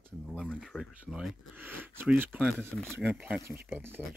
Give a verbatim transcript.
It's in the lemon tree, which is annoying. So we just planted some, we're going to plant some spuds though.